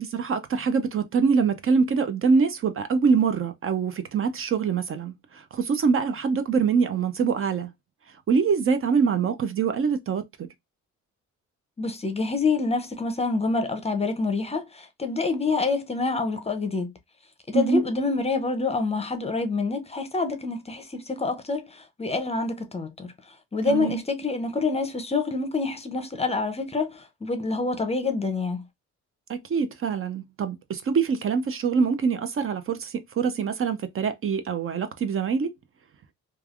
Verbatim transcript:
بصراحة أكتر حاجة بتوتّرني لمّا أتكلّم كده قدّام ناس وأبقى أول مرّة أو في اجتماعات الشغل مثلًا، خصوصًا بقى لو حد أكبر منّي أو منصبه أعلى. قولي لي إزاي أتعامل مع المواقف دي وأقلل التوتر؟ بُصي، جهّزي لنفسِك مثلًا جُمل أو تعبيرات مريحة تبدئي بيها أي اجتماع أو لقاء جديد. التدريب اهم. قدام المراية برضه أو مع حد قريب منِّك هيساعدِك إنِّك تحسي بثقة أكتر ويقلل عندِك التوتر، ودايمًا تمام. افتكري إن كل الناس في الشغل ممكن يحسوا بنفس القلق على فكرة، واللي هو طبيعي جدًا يعني. أكيد فعلًا. طب أسلوبي في الكلام في الشغل ممكن يأثّر على فرصي فرصي مثلًا في الترقّي أو علاقتي بزمايلي؟